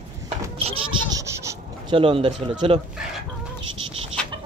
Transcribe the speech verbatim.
चलो अंदर चलो चलो